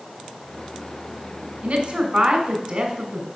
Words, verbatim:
And it survived the death of the